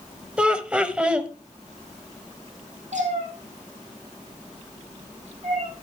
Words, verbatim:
(no speech)